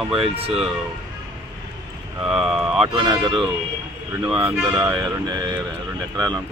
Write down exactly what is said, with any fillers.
mobiles auto Nagar రెండు వందల రెండు రెండు ఎకరాలు